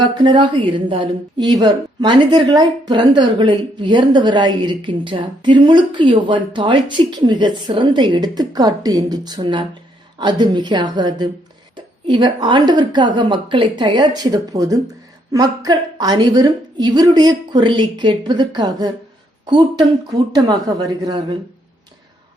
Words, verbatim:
இயக்குனராக இருந்தாலும் இவர் மனிதர்களாய் பிறந்தவர்களில் உயர்ந்தவராய் இருக்கின்றார். திருமுழுக்கு யோவான் தாழ்ச்சிக்கு மிக சிறந்த எடுத்துக்காட்டு என்று சொன்னார் அது மிக ஆகாது. இவர் ஆண்டவருக்காக மக்களை தயார் செய்த போதும் மக்கள் அனைவரும் இவருடைய குரலை கேட்பதற்காக கூட்டம் கூட்டமாக வருகிறார்கள்.